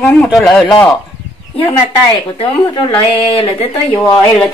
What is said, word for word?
không một trò lời lo nhưng mà tay của tôi một trò lời là tôi tôi vừa là